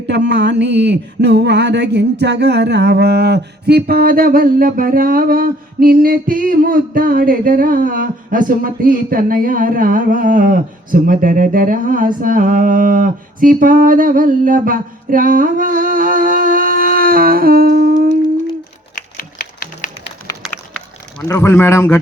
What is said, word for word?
మాని నువ్వు ఆరగించగరావా శ్రీపాద వల్లభ రావా నిన్నెత్తి ముద్దాడెదరా సుమతి తనయ రావా సుమధర ధరాసా శ్రీపాద వల్లభ రావా. Wonderful madam.